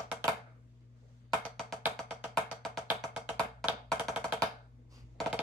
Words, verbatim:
(no speech)